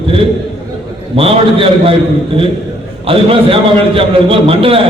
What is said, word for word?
மாவட்ட செயலாளருக்கு வாய்ப்பு கொடுத்து அதுக்கு மேலே சேமா வேலைச்சாமல் மண்டல